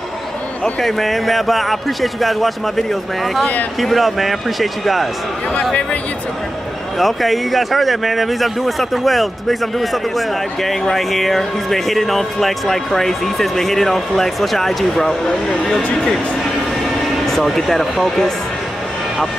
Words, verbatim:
Okay, man, man, but I appreciate you guys watching my videos, man. Uh-huh. Yeah. Keep it up, man. Appreciate you guys. You're my favorite YouTuber. Okay, you guys heard that, man. That means I'm doing something well. That means I'm doing yeah, something well. Snipe Gang right here. He's been hitting on Flex like crazy. He says he's been hitting on Flex. What's your I G, bro? Real G Kicks. So get that a focus.